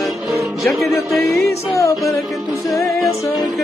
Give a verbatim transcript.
Ya que Dios te hizo para que tú seas ángel.